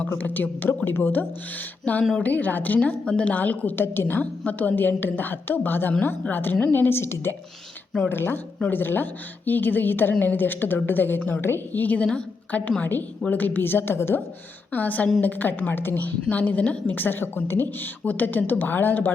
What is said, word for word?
ಮಕ್ಕಳು ಪ್ರತಿಯೊಬ್ಬರು ಕುಡಿಬೋದು. ನಾನು ನೋಡಿರಿ ರಾತ್ರಿನ ಒಂದು ನಾಲ್ಕು ತತ್ತಿನ ಮತ್ತು ಒಂದು ಎಂಟರಿಂದ ಹತ್ತು ಬಾದಾಮನ್ನ ರಾತ್ರಿನ ನೆನೆಸಿಟ್ಟಿದ್ದೆ. ನೋಡ್ರಲ್ಲ ನೋಡಿದ್ರಲ್ಲ ಈಗಿದು ಈ ಥರ ನೆನೆದು ಎಷ್ಟು ದೊಡ್ಡದಾಗೈತೆ ನೋಡಿರಿ. ಈಗ ಇದನ್ನು ಕಟ್ ಮಾಡಿ ಒಳಗೆ ಬೀಜ ತೆಗೆದು ಸಣ್ಣಗೆ ಕಟ್ ಮಾಡ್ತೀನಿ. ನಾನು ಇದನ್ನು ಮಿಕ್ಸರ್ಗೆ ಹಾಕ್ಕೊತೀನಿ. ಉತ್ತತ್ತಿ ಅಂತೂ ಭಾಳ ಅಂದ್ರೆ ಭಾಳ